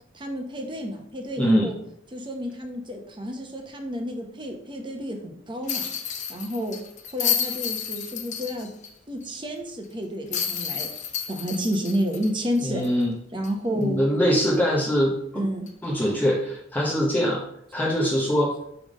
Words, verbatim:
他们配对嘛，配对以后、嗯、就说明他们这好像是说他们的那个配配对率很高嘛，然后后来他就是是不是说要一千次配对对他们来把它进行那种一千次，嗯，然后类似但是不、嗯、不准确，他是这样，他就是说